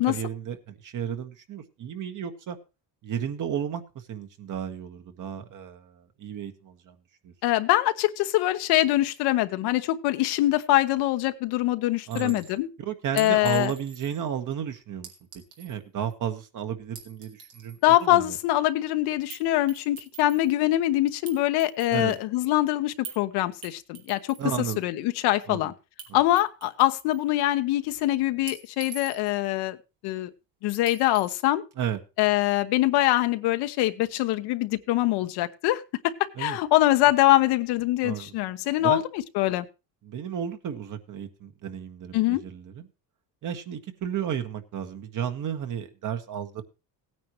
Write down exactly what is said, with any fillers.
Nasıl? kariyerinde, hani, işe yaradığını düşünüyor musun? İyi miydi yoksa yerinde olmak mı senin için daha iyi olurdu? Daha, eee, iyi bir eğitim alacağını düşünüyorsun? Eee, ben açıkçası böyle şeye dönüştüremedim. Hani, çok böyle işimde faydalı olacak bir duruma Anladım. dönüştüremedim. Yo, kendi Eee alabileceğini aldığını düşünüyor musun peki? Yani, daha fazlasını alabilirdim diye düşündüğün Daha olmadı mı? fazlasını alabilirim diye düşünüyorum çünkü kendime güvenemediğim için, böyle, eee, Evet. hızlandırılmış bir program seçtim. Yani, çok Ha, kısa anladım. süreli, üç ay falan Anladım, anladım. ama a aslında bunu, yani, bir iki sene gibi bir şeyde, eee, ııı, düzeyde alsam, Evet. eee, benim bayağı, hani, böyle, şey, bachelor gibi bir diplomam olacaktı. Evet. Ona mesela devam edebilirdim diye Anladım. düşünüyorum. Senin oldu Ben mu hiç böyle? benim oldu tabii uzaktan eğitim Hı deneyimlerim, hı. becerilerim. Ya, şimdi iki türlü ayırmak lazım. Bir canlı, hani, ders aldırıp